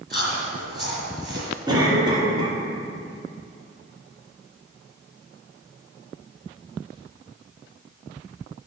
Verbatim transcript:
(no speech)